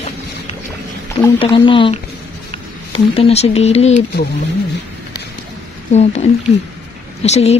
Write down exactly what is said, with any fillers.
Pumunta ka na. Pumunta na sa gilid. Oo, oh, paano? Sa gilid.